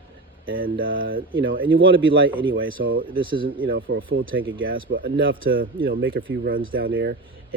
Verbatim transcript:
And, uh, you know, and you want to be light anyway. So this isn't, you know, for a full tank of gas, but enough to, you know, make a few runs down there.